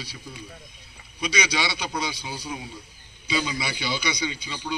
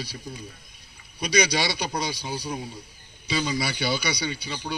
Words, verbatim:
చెప్పారు, కొద్దిగా జాగ్రత్త పడాల్సిన అవసరం ఉంది. నాకు అవకాశం ఇచ్చినప్పుడు